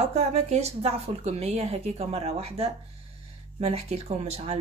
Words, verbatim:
هكا ما كاينش تضعفوا الكميه هكيكه مره واحده. ما نحكي لكم مش على